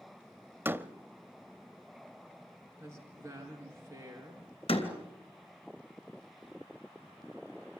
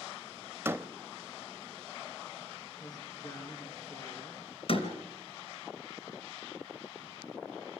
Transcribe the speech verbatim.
Devam edin.